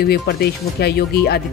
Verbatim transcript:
हुए प्रदेश मुखिया योगी आदित्य